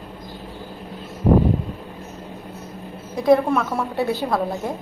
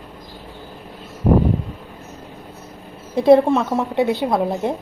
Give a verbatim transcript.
এটা এরকম মাখো মাখোটাই বেশি ভালো লাগে।